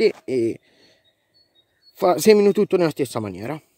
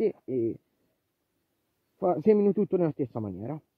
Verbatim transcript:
e, e fa, semino tutto nella stessa maniera.